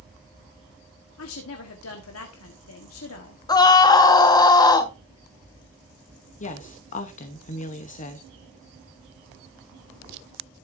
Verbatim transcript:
I should never have done for that kind of thing, should I? Oh! Yes, often, Amelia said.